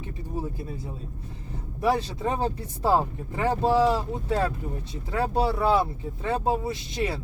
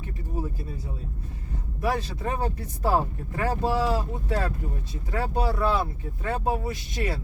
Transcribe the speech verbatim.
під вулики не взяли. Далі треба підставки, треба утеплювачі, треба рамки, треба вощини.